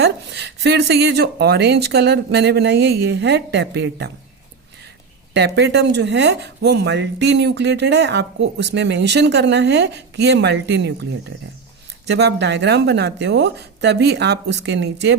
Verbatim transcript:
फिर से ये जो ऑरेंज कलर मैंने बनाई है ये है टेपेटम। टेपेटम जो है वो मल्टी न्यूक्लिएटेड है, आपको उसमें मेंशन करना है कि ये मल्टी न्यूक्लिएटेड है। जब आप डायग्राम बनाते हो तभी आप उसके नीचे